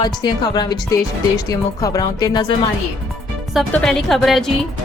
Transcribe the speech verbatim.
ਅੱਜ ਦੀਆਂ ਖਬਰਾਂ ਵਿੱਚ ਦੇਸ਼ ਵਿਦੇਸ਼ ਦੀਆਂ ਮੁੱਖ ਖਬਰਾਂ ਉੱਤੇ ਨਜ਼ਰ ਮਾਰੀਏ। ਸਭ ਤੋਂ ਪਹਿਲੀ ਖਬਰ ਹੈ ਜੀ